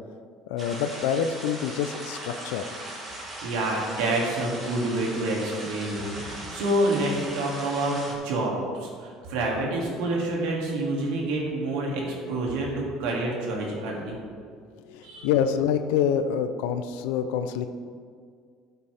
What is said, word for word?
Uh, but private school teaches structure. Yeah, that's a good way to explain it. So let's talk about jobs. Private school students usually get more exposure to career choice early. Yes, like uh, uh, cons- uh, counseling.